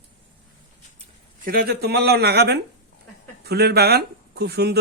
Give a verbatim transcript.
সেটা হচ্ছে তোমার লাগাবেন ফুলের বাগান খুব সুন্দর।